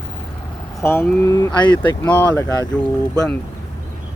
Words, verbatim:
ของไอเต็กมอแล้วก็อยู่เบื้อง